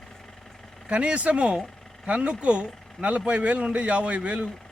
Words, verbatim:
కనీసము టన్నుకు నలభై వేల నుండి యాభై వేలు